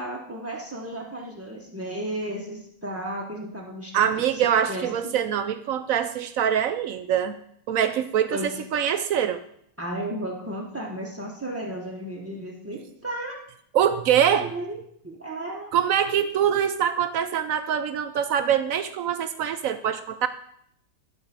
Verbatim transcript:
Tava conversando já faz dois meses, tal, que a gente tava buscando Amiga, eu acho que conhece. você não me contou essa história ainda. Como é que foi que vocês se Pois, conheceram? ai, eu vou contar, mas só acelerando as minhas de visitar. O quê? É, Como é que tudo isso está acontecendo na tua vida? Eu não tô sabendo nem de como vocês se conheceram. Pode contar?